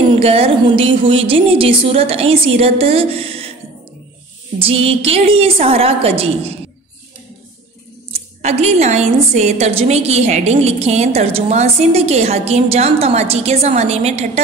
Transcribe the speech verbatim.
गर हुंदी हुई जिन जी सूरत ऐं सीरत जी केड़ी सहारा कजी। अगली लाइन से तर्जुमे की हेडिंग लिखें। तर्जुमा। सिंध के हाकिम जाम तमाची के ज़माने में ठट्टा